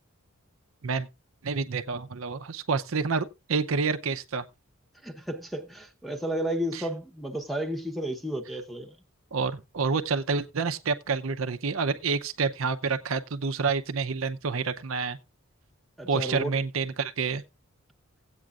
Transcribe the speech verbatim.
मैंने भी देखा, मतलब उसको हंसते देखना एक रेयर केस था। अच्छा, तो ऐसा लग रहा है कि सब मतलब सारे इंग्लिश टीचर ऐसे ही होते हैं, ऐसा लग रहा है। और और वो चलता भी था ना स्टेप कैलकुलेट करके, कि अगर एक स्टेप यहाँ पे रखा है तो दूसरा इतने ही लेंथ पे वहीं रखना है, अच्छा, पोस्चर रोबोट। मेंटेन करके।